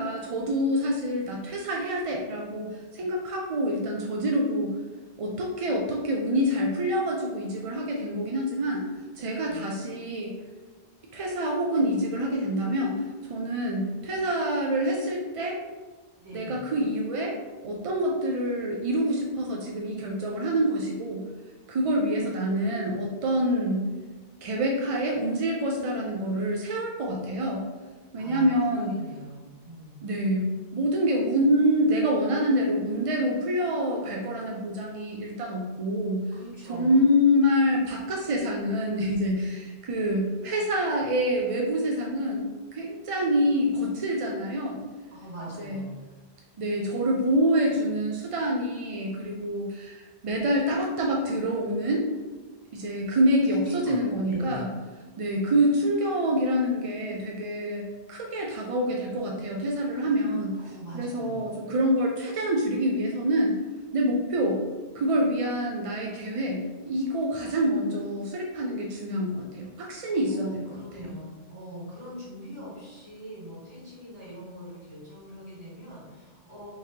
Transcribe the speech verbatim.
저도 사실 '나 퇴사해야 돼.'라고 생각하고 일단 저지르고 어떻게, 어떻게 운이 잘 풀려 가지고 이직을 하게 된 거긴 하지만, 제가 다시 퇴사 혹은 이직을 하게 된다면 저는 퇴사를 했을 때 네. 내가 그 이후에 어떤 것들을 이루고 싶어서 지금 이 결정을 하는 것이고, 그걸 위해서 나는 어떤 계획하에 움직일 것이다 라는 거를 세울 것 같아요. 왜냐하면 네, 모든 게 운, 내가 원하는 대로 운대로 풀려갈 거라는 보장이 일단 없고, 그렇죠. 정말 바깥 세상은 이제 그 회사의 외부 세상은 굉장히 거칠잖아요. 아, 맞아요. 네, 저를 보호해주는 수단이, 그리고 매달 따박따박 들어오는 이제 금액이 없어지는 거니까, 네, 그 충격이라는 게 되게 크게 다가오게 될 것 같아요, 퇴사를 하면. 그래서 좀 그런 걸 최대한 줄이기 위해서는 내 목표, 그걸 위한 나의 계획, 이거 가장 먼저 수립하는 게 중요한 것 같아요. 확신이 있어야 될 것 같아요. 어, 그런 준비 없이 뭐 퇴직이나 이런 거를 결정을 하게 되면 어